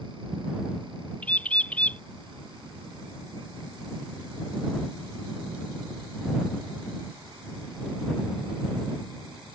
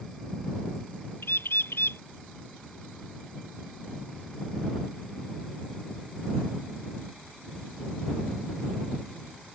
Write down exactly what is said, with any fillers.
(no speech)